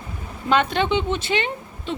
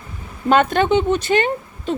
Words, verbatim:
मात्रा कोई पूछे तो